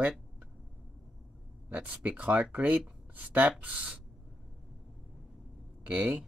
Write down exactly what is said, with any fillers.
it. Let's pick heart rate, steps. Okay.